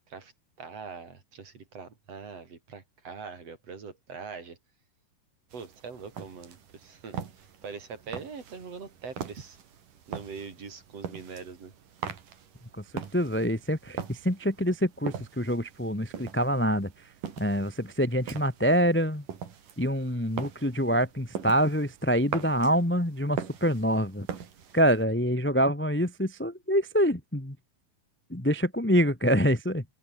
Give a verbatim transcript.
craftar, transferir pra nave, pra carga, pra exotraja. Pô, você é louco, mano. Parecia até tá jogando Tetris no meio disso com os minérios, né? Com certeza, e sempre, e sempre tinha aqueles recursos que o jogo, tipo, não explicava nada. É, você precisa de antimatéria e um núcleo de warp instável extraído da alma de uma supernova. Cara, e aí jogavam isso e só é isso aí. Deixa comigo, cara, é isso aí.